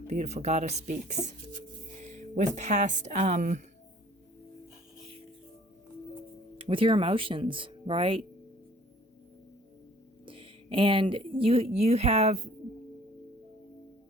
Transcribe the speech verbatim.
Beautiful goddess speaks. With past, um, with your emotions, right? And you, you have